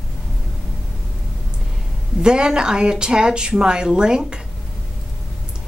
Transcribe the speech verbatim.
Then I attach my link